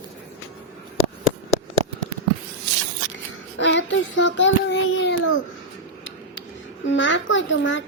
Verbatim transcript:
এত সকাল হয়ে গেল। মা কই তোমার?